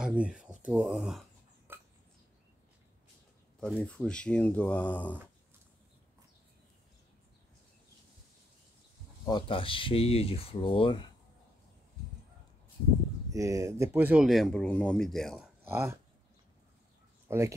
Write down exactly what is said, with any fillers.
me faltou a... Tá me fugindo a... Ó, tá cheia de flor. É, depois eu lembro o nome dela, tá? Olha aqui.